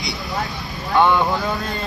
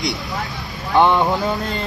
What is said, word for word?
ਹੁਣ